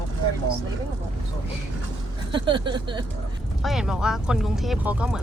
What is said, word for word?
แม่มองโอ้เห็นบอกว่าคนกรุงเทพเขาก็เหมือน